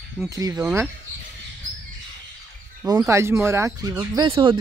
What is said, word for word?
Incrível, né? Vontade de morar aqui. Vou ver se o Rodrigo